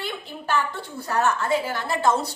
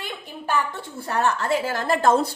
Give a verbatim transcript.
Impact చూసారా? అదే నేను అన్న డౌన్